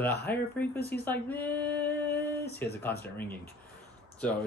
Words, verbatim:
At higher frequencies like this, he has a constant ringing. So